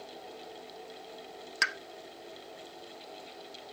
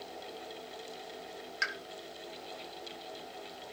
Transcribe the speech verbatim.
(no speech)